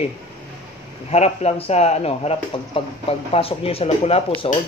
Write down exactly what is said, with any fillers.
harap lang sa ano, harap pag, pag pagpasok niyo sa Lapu-Lapu sa Old